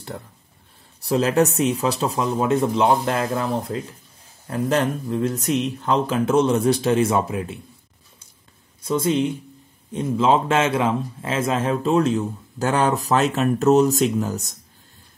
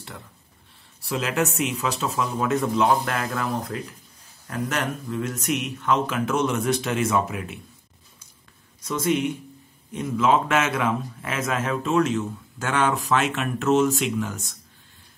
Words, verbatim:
So let us see first of all what is the block diagram of it, and then we will see how control resistor is operating. So see, in block diagram, as I have told you, there are five control signals.